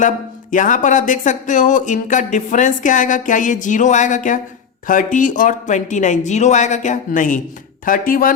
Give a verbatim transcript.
मतलब यहां पर आप देख सकते हो इनका डिफरेंस क्या आएगा, क्या ये जीरो आएगा क्या, थर्टी और ट्वेंटी नाइन जीरो आएगा क्या, नहीं, थर्टी वन